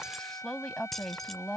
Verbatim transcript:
Slowly upraise to the level